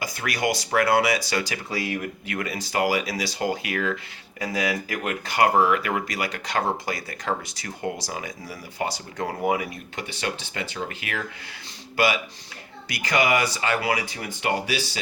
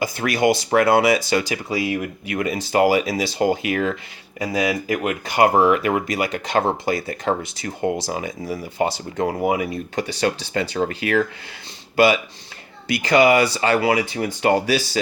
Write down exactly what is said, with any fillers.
a three-hole spread on it. So typically you would you would install it in this hole here, and then it would cover, there would be like a cover plate that covers two holes on it, and then the faucet would go in one, and you'd put the soap dispenser over here. But because I wanted to install this